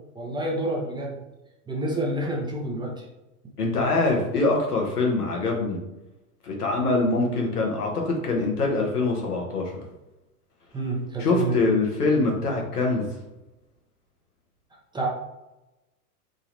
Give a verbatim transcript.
والله دولار بجد بالنسبة للي احنا بنشوفه دلوقتي. انت عارف ايه اكتر فيلم عجبني في اتعمل؟ ممكن كان اعتقد كان انتاج ألفين وسبعتاشر. امم كان فيلم شفت ايه؟ الفيلم بتاع الكنز؟ بتاع